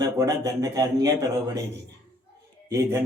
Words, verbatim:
కూడా దండకారణ్యగా పిలువబడేది. ఈ దండ